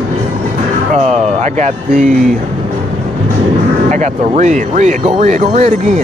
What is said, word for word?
Uh, I got the, I got the red, red, go red, go red again.